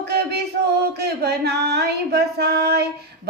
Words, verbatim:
कभी शोक बनाई बसाई।